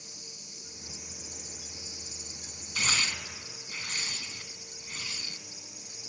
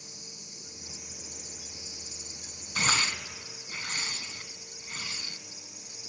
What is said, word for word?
(no speech)